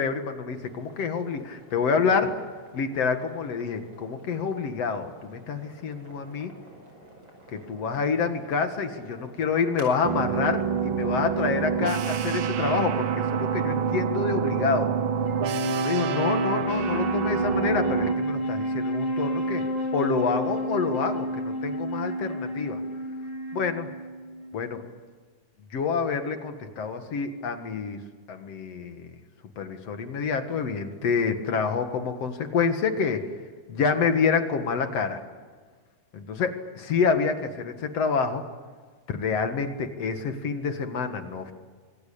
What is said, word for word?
Cuando me dice, ¿cómo que es obligado? Te voy a hablar literal como le dije, ¿cómo que es obligado? Tú me estás diciendo a mí que tú vas a ir a mi casa y si yo no quiero ir me vas a amarrar y me vas a traer acá a hacer ese trabajo, porque eso es lo que yo entiendo de obligado. Me dijo, no, no, no, no lo tome de esa manera, pero es que me lo estás diciendo en un tono que o lo hago o lo hago, que no tengo más alternativa. Bueno, bueno, yo haberle contestado así a mi, a mi supervisor inmediato, evidente, trajo como consecuencia que ya me vieran con mala cara. Entonces, sí había que hacer ese trabajo. Realmente ese fin de semana no